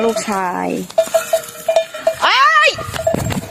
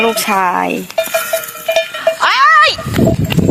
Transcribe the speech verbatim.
ลูกชาย